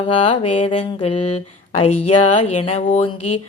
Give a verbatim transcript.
வேதங்கள் ஐயா என ஓங்கி